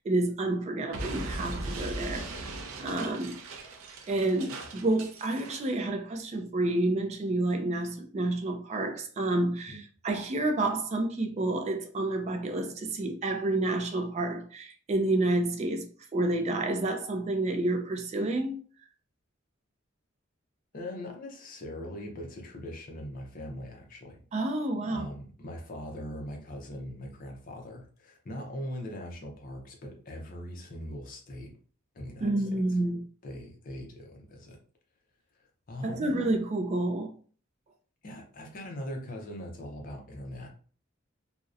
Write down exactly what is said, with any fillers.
it is unforgettable. You have to go there. Um, and well, I actually had a question for you. You mentioned you like nas- national parks. Um, I hear about some people, it's on their bucket list to see every national park in the United States before they die. Is that something that you're pursuing? Uh, not necessarily, but it's a tradition in my family, actually. Oh, wow. Um, my father, my cousin, my grandfather, not only the national parks, but every single state in the United States, Mm, they they do and visit. that's a Um, really cool goal. yeah, I've got another cousin that's all about internet.